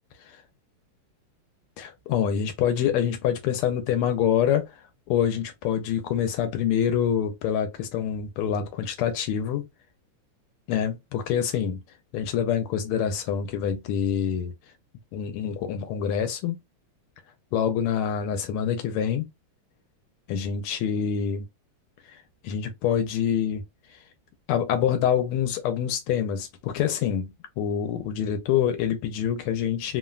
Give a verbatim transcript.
Ó, a gente pode, a gente pode pensar no tema agora, ou a gente pode começar primeiro pela questão, pelo lado quantitativo, né? Porque assim, a gente levar em consideração que vai ter um, um, um congresso logo na, na semana que vem, a gente, a gente pode a- abordar alguns, alguns temas, porque assim, o, o diretor, ele pediu que a gente